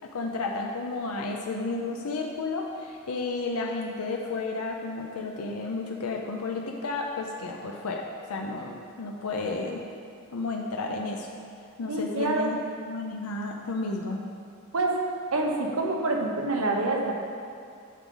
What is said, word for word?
contratan como a ese mismo círculo y la gente de fuera, como que no tiene mucho que ver con política, pues queda por fuera, o sea, no, no puede como entrar en eso. No sé si maneja lo mismo. Pues en sí, como por ejemplo en el área de